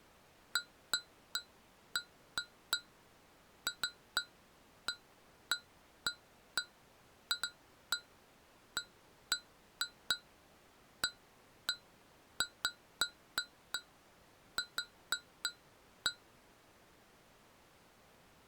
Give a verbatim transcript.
(no speech)